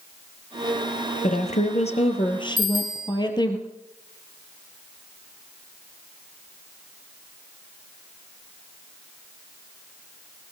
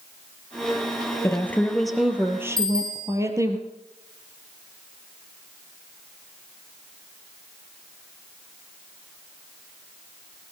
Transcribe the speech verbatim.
But after it was over, she went quietly